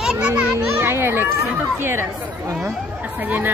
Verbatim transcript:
Y hay elección que quieras. Ajá. Hasta llenar.